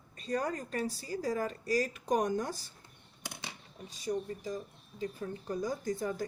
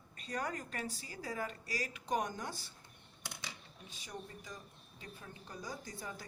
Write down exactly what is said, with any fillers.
Here you can see there are eight corners. I'll show with the different color. These are the